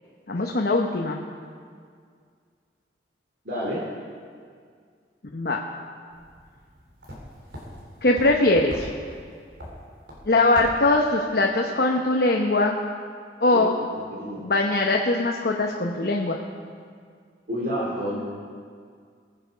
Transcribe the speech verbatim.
Vamos con la última. Va. ¿Qué prefieres? ¿Lavar todos tus platos con tu lengua o bañar a tus mascotas con tu lengua? Uy, la con.